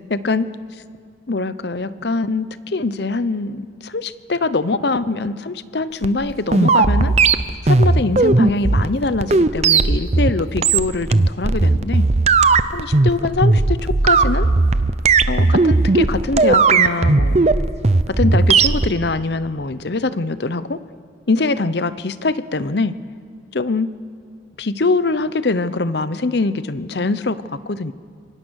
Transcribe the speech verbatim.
약간 뭐랄까요? 약간 특히 인제 한 삼십 대가 넘어가면 삼십 대 한 중반 이렇게 넘어가면은 사람마다 인생 방향이 많이 달라지기 때문에 이게 일 대 일로 비교를 좀 덜 하게 되는데 한 이십 대 후반 삼십 대 초까지는 어 같은 특히 같은 대학교나 뭐 같은 대학교 친구들이나 아니면은 뭐 인제 회사 동료들하고 인생의 단계가 비슷하기 때문에 좀 비교를 하게 되는 그런 마음이 생기는 게 좀 자연스러울 것 같거든요.